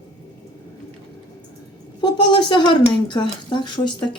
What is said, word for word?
Попалася гарненька, так, щось таке.